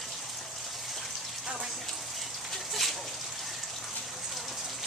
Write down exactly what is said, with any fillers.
Oh, right here.